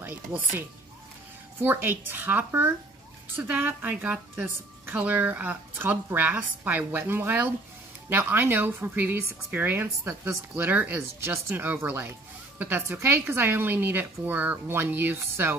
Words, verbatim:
light. We'll see. For a topper to that, I got this color, uh, it's called Brass by Wet n Wild. Now, I know from previous experience that this glitter is just an overlay, but that's okay because I only need it for one use, so